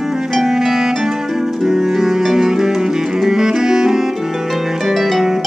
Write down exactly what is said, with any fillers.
(no speech)